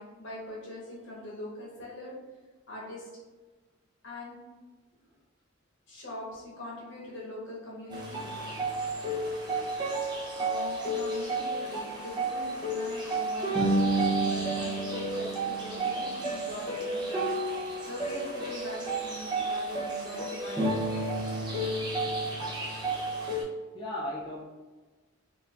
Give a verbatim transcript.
by purchasing from the local seller, artist, and shops. We contribute to the local community. Uh, you know, making beautiful designs from our Yeah, like uh,